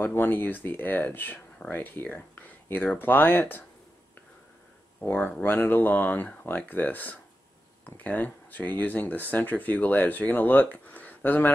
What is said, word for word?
I'd want to use the edge right here. Either apply it or run it along like this. Okay? So you're using the centrifugal edge. So you're going to look, doesn't matter